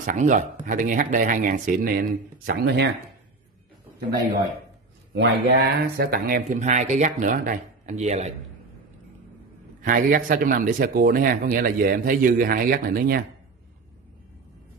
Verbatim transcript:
sẵn rồi, hai tai nghe hát đê hai ngàn xịn này sẵn rồi ha, trong đây rồi. Ngoài ra sẽ tặng em thêm hai cái gắt nữa, đây anh về lại hai cái gắt sáu chấm năm để xe cua nữa ha, có nghĩa là về em thấy dư hai cái gắt này nữa nha.